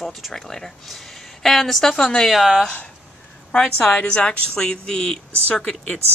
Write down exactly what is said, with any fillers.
voltage regulator. And the stuff on the uh, right side is actually the circuit itself.